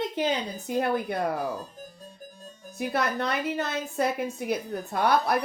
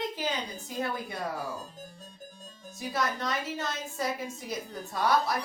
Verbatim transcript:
again and see how we go. So you've got ninety-nine seconds to get to the top. I